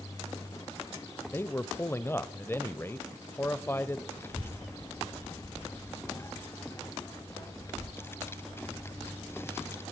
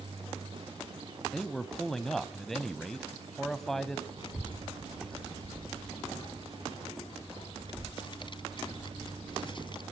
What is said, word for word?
They were pulling up, at any rate, horrified at